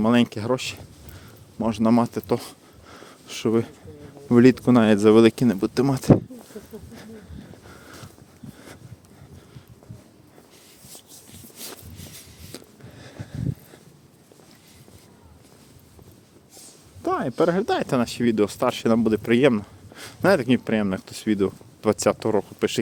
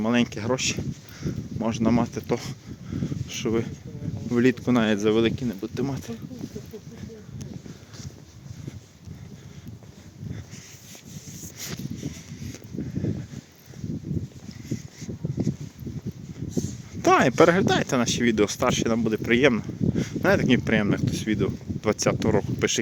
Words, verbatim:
Маленькі гроші можна мати то, що ви влітку навіть за великі не будете мати. Так, і переглядайте наші відео, старші, нам буде приємно. Знаєте, як мені приємно, хтось відео двадцятого року пише.